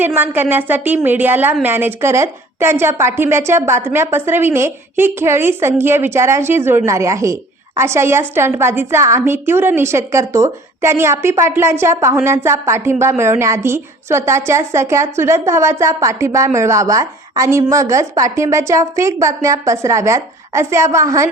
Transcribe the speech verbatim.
निर्माण करण्यासाठी मीडियाला मॅनेज करत त्यांच्या पाठिंब्याच्या बातम्या पसरविणे ही खेळी संघीय विचारांशी जोडणारे आहे। अशा या स्टंटबाजीचा आम्ही तीव्र निषेध करतो। त्यांनी आपी पाटलांच्या पाहुण्यांचा पाठिंबा मिळवण्याआधी स्वतःच्या सख्या चुलत भावाचा पाठिंबा मिळवावा आणि मगच पाठिंब्याच्या फेक बातम्या पसराव्यात असे आवाहन